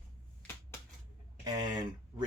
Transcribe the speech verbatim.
and